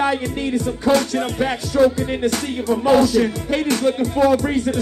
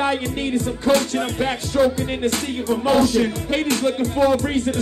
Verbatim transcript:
All you need is some coaching. I'm backstroking in the sea of emotion. Haters looking for a reason to